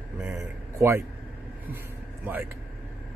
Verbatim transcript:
man, quite like